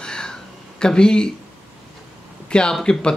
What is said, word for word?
कभी क्या आपके पति